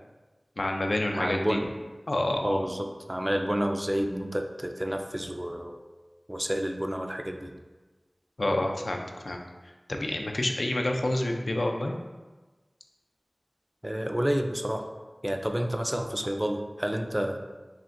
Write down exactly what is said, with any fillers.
مع المباني مع والحاجات دي. البن. اه اه بالظبط، أعمال البنا وإزاي إن أنت تنفذ و- وسائل البنا والحاجات دي. اه اه فهمتك فهمت. طب يعني مفيش اي مجال خالص بي- بيبقى اونلاين؟ آه، قليل بصراحة يعني. طب أنت مثلا في صيدلة، هل أنت